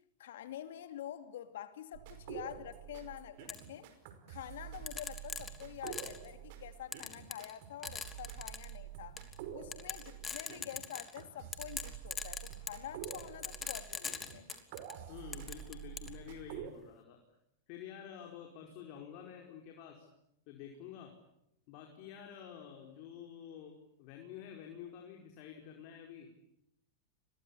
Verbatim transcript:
खाने में लोग बाकी सब कुछ याद रखें ना रखें, खाना तो मुझे लगता है सबको याद रहता है कि कैसा खाना खाया था और अच्छा था या नहीं था। उसमें जितने भी गेस्ट आते हैं सबको इंटरेस्ट होता है, तो खाना अच्छा होना तो बहुत जरूरी है। हम्म बिल्कुल बिल्कुल, मैं भी वही बोल रहा था। फिर यार अब परसों जाऊंगा मैं उनके पास, फिर देखूंगा। बाकी यार जो वेन्यू है, वेन्यू का भी डिसाइड करना है अभी।